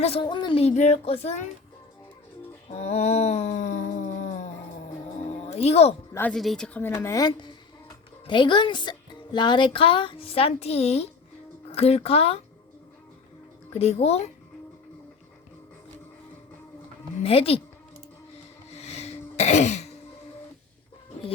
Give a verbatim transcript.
그래서 오늘 리뷰할 것은 어... 이거 라지 레이저 카메라맨 덱은 라레카, 산티, 글카 그리고 메딕